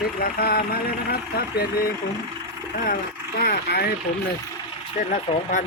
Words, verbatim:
เช็คราคามาเลยนะครับถ้าเปลี่ยนเองผมถ้าป้าขายให้ผมเลยเส้นละสองพัน